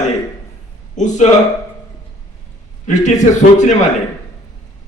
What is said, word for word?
उस दृष्टि से सोचने वाले